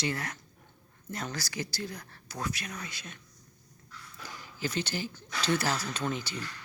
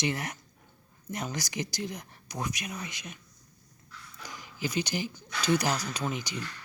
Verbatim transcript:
do that. Now let's get to the fourth generation. If you take two thousand twenty-two